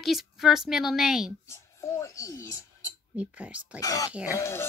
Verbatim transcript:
Ricky's first middle name? Four E's. We first play back here.